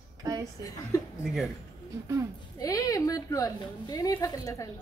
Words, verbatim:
አይሲ ንገሪ ኤ መድሏል እንዴ እኔ ፈቅለታለሁ